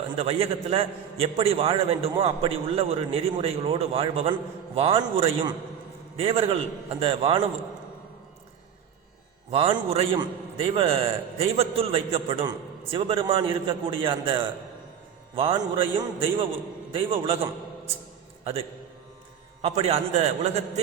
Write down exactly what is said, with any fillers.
இந்த வையகத்தில் எப்படி வாழ வேண்டுமோ அப்படி உள்ள ஒரு நெறிமுறைகளோடு வாழ்பவன் வான் உரையும் தேவர்கள் அந்த வானு வான் உரையும் தெய்வ தெய்வத்துள் வைக்கப்படும் சிவபெருமான் இருக்கக்கூடிய அந்த வான் உரையும் தெய்வ தெய்வ உலகம் அது அப்படி அந்த உலகத்தில்